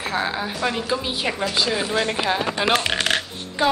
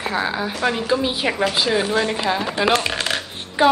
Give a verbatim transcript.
ค่ะตอนนี้ก็มีแขกรับเชิญด้วยนะคะแล้วเนาะก็